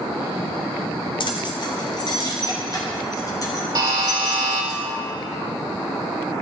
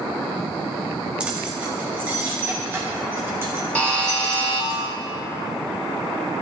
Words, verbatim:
(no speech)